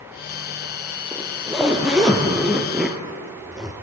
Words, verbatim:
(no speech)